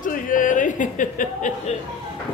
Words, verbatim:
Tô chorando.